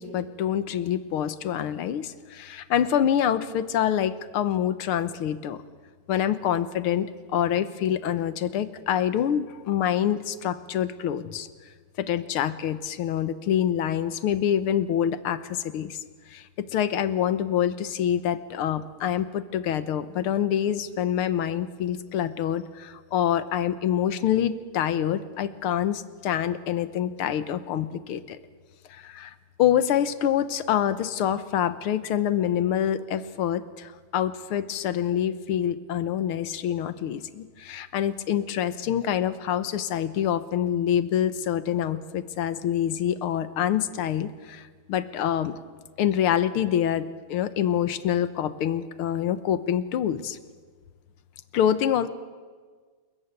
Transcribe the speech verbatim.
but don't really pause to analyze. And for me, outfits are like a mood translator. When I'm confident or I feel energetic, I don't mind structured clothes, fitted jackets, you know, the clean lines, maybe even bold accessories. It's like I want the world to see that uh, I am put together. But on days when my mind feels cluttered or I am emotionally tired, I can't stand anything tight or complicated. Oversized clothes, uh, the soft fabrics, and the minimal effort outfits suddenly feel uh, no, necessary, not lazy. And it's interesting, kind of, how society often labels certain outfits as lazy or unstyled, but um, in reality, they are you know emotional coping, uh, you know, coping tools. Clothing also